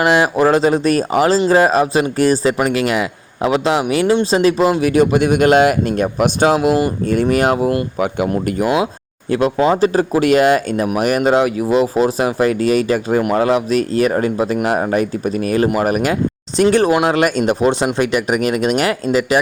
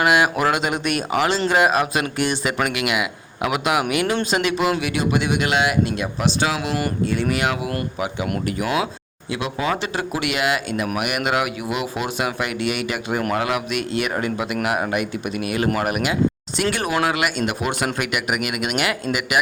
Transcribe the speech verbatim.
ஒரு இடத்துல செலுத்தி ஆளுங்கிற ஆப்ஷனுக்கு செட் பண்ணிக்கோங்க. அப்போ தான் மீண்டும் சந்திப்போம் வீடியோ பதிவுகளை நீங்கள் ஃபஸ்ட்டாகவும் எளிமையாகவும் பார்க்க முடியும். இப்போ பார்த்துட்டு இருக்கக்கூடிய இந்த Mahindra யுவோ four seven five DI tractor model of the year அப்படின்னு பார்த்தீங்கன்னா ரெண்டாயிரத்தி பதினேழு மாடலுங்க. சிங்கிள் ஓனரில் இந்த ஃபோர் செவன் ஃபைவ் டிராக்டருங்க இருக்குதுங்க. இந்த